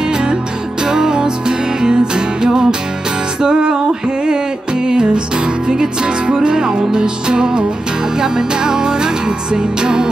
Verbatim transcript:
those hands in your slow hands, fingertips put it on the show. I got me now and I can't say no.